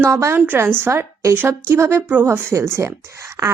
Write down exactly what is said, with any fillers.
নবায়ন ট্রান্সফার এসব কিভাবে প্রভাব ফেলছে।